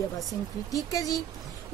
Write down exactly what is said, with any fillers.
Simply, ठीक है जी।